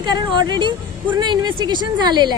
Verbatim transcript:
कारण ऑलरेडी पूर्ण इन्व्हेस्टिगेशन झालेलं आहे.